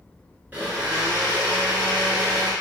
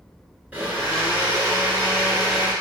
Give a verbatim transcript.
(no speech)